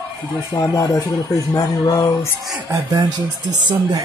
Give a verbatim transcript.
We just found out that you're gonna face Mandy Rose at Vengeance this Sunday.